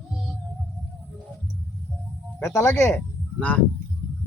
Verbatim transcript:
ব্যথা লাগে না?